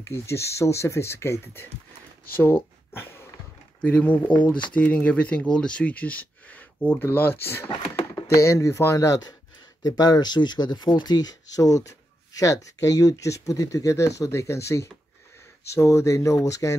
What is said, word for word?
It's just so sophisticated. So we remove all the steering, everything, all the switches, all the lights. At the end we find out the barrel switch got a faulty. So Chad, can you just put it together so they can see, so they know what's going on?